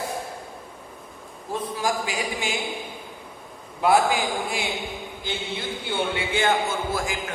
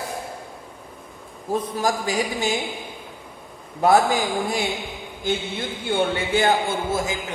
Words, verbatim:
उस मतभेद में बाद में उन्हें एक युद्ध की ओर ले गया और वो है